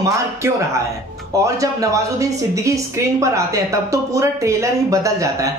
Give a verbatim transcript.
मार क्यों रहा है। और जब नवाजुद्दीन सिद्दीकी स्क्रीन पर आते हैं तब तो पूरा ट्रेलर ही बदल जाता है।